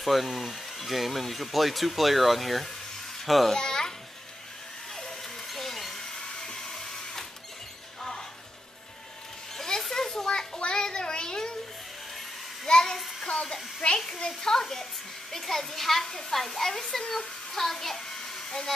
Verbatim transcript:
Fun game, and you can play two player on here. Huh. Yeah. You can. Oh. This is one, one of the rings that is called Break the Targets, because you have to find every single target